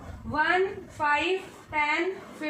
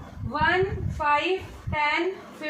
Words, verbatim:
one, five, ten, fifteen.